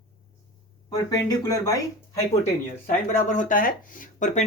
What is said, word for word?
Perpendicular by hypotenuse. Sign बराबर होता है परपेंडिकुलर